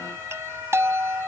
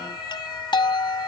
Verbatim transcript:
(no speech)